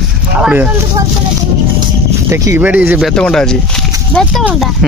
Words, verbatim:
देखी बेटी जे बेतगंडा अछि बेतगंडा